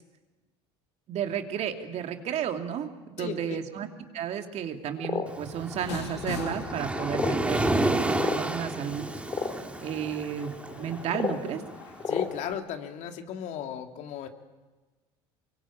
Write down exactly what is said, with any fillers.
De recre de recreo, ¿no? Sí, Donde sí. son actividades que también, pues, son sanas hacerlas para poder tener, pues, una salud, eh, mental, ¿no crees? Sí, claro, también así como como